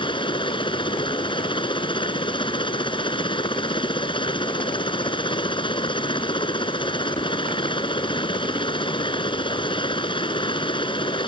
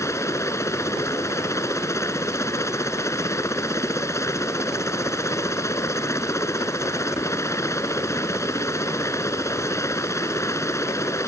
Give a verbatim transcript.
(no speech)